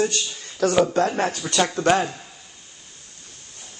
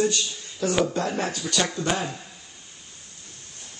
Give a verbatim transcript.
Does have a bed mat to protect the bed.